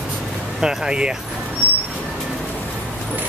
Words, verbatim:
Uh, yeah.